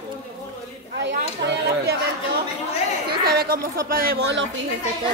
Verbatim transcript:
Ay, hasta allá la tía, sí se ve como sopa de bolo, fíjense.